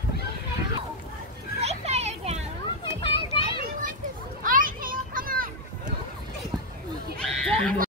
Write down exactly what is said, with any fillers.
Play fire again. Alright, Caleb, come on.